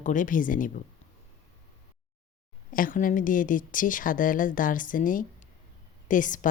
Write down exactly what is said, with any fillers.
করে ভেজে নেব। এখন আমি দিয়ে দিচ্ছি সাদা এলাচ, দারচিনি, তেজপাতা।